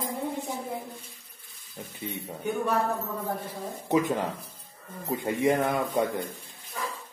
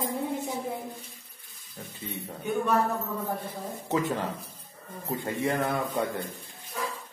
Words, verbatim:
ठीक है कुछ ना कुछ है ना आपका